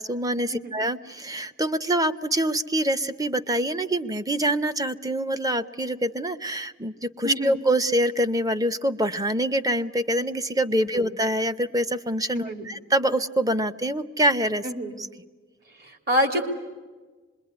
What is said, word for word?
सासू माँ ने हुँ, हुँ। सिखाया। तो मतलब आप मुझे उसकी रेसिपी बताइए ना कि मैं भी जानना चाहती हूँ। मतलब आपकी जो कहते हैं ना, जो हुँ, खुशियों हुँ। को शेयर करने वाली, उसको बढ़ाने के टाइम पे कहते हैं ना, किसी का बेबी हुँ, होता है या फिर कोई ऐसा फंक्शन हुँ, होता हुँ। है तब उसको बनाते हैं, वो क्या है हुँ, रेसिपी हुँ। उसकी? अ, जो